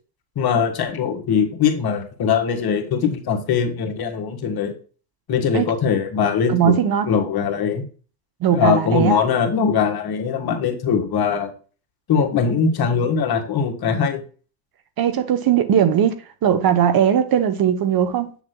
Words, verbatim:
Mà chạy bộ thì cũng biết mà, thật ra lên trên đấy tôi thích đi cà phê cũng như là đi ăn uống trên đấy. Lên trên đấy Ê, có thể bà có lên món thử gì ngon? lẩu gà lá é. Lẩu gà À, lá có một é á. món là lẩu gà lá é là bạn nên thử, và chung là bánh tráng nướng Đà Lạt cũng là một cái hay. Ê, cho tôi xin địa điểm đi. Lẩu gà lá é là tên là gì, có nhớ không?